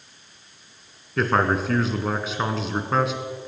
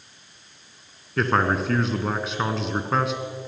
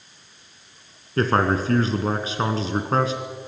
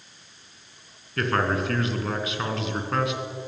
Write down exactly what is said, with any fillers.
If I refuse the Black Scoundrel's request,